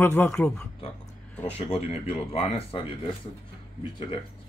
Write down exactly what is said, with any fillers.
Dva kluba. Tako. Prošle godine je bilo dvanaest, sad je deset, bit će devet.